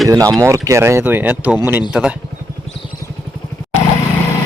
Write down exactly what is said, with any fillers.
ಇದು ನಮ್ಮೂರ ಕೆರೆ ಇದು ಏನು ತುಂಬ ನಿಂತದ.